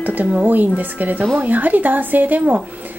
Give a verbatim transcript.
とても多いんですけれども、やはり男性でも